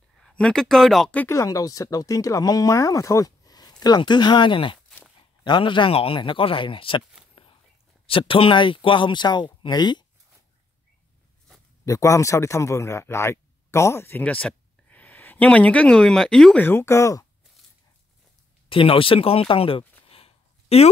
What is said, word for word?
Nên cái cơ đọt cái cái lần đầu xịt đầu tiên chỉ là mông má mà thôi. Cái lần thứ hai này nè, đó nó ra ngọn này, nó có rầy này, xịt. Xịt hôm nay, qua hôm sau nghỉ. Để qua hôm sau đi thăm vườn rồi lại có thì ra xịt. Nhưng mà những cái người mà yếu về hữu cơ thì nội sinh cũng không tăng được. Yếu